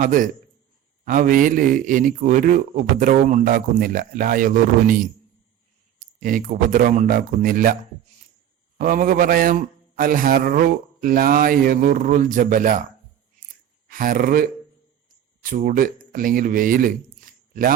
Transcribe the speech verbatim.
അത് ആ വെയിൽ എനിക്ക് ഒരു ഉപദ്രവവും ഉണ്ടാക്കുന്നില്ല. ലാ യദുറുനി, എനിക്ക് ഉപദ്രവം ഉണ്ടാക്കുന്നില്ല. അപ്പൊ നമുക്ക് പറയാം അൽ ഹർറു ലാ യദുറുൽ ജബല, ഹർറ് ചൂട് അല്ലെങ്കിൽ വെയിൽ ലാ